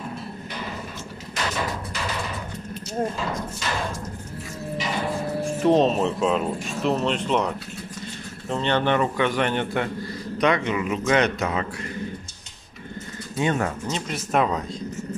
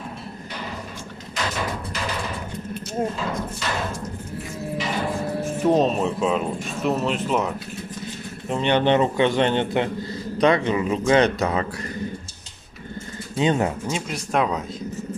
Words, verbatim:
Что, мой хороший, что, мой сладкий? У меня одна рука занята так, другая так. Не надо, не приставай.